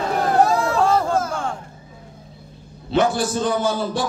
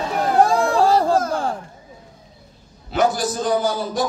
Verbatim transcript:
Mokhlesur Rahman